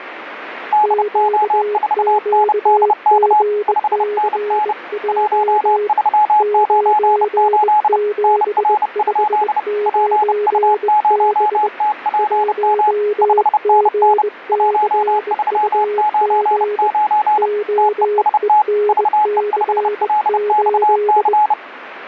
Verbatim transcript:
(no speech)